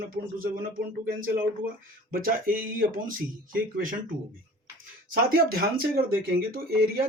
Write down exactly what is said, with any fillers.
Upon two से one upon two cancel out हुआ, बचा ए ई अपॉन सी, ये इक्वेशन टू होगी। साथ ही आप ध्यान से अगर देखेंगे तो एरिया